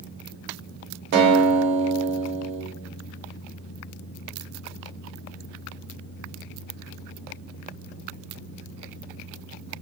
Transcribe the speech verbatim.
(no speech)